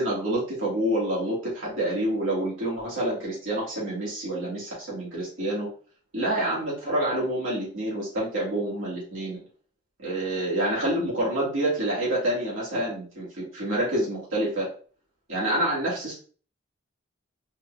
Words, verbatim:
إنك غلطت في أبوه والّا غلطت في حد قريبه، ولو قُلت له مثلًا كريستيانو أحسن من ميسي والّا ميسي أحسن من كريستيانو، لا يا عم اتفرّج عليهم هُم الاتنين واستمتع بيهم هُم الاتنين. آآ يعني خلّي المقارنات ديّة للعيبة تانية مثلًا في في في مراكز مختلفة. يعني أنا عن نفسي